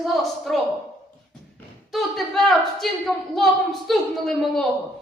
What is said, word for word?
Сказала строго. Тут тебе об стінком лобом стукнули малого.